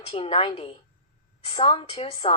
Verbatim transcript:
nineteen ninety. Song two Song